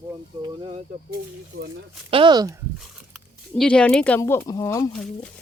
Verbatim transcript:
บวมโตนะจะปลูกมีสวนนะเอออยู่แถวนี้กับบวบหอมค่ะลูก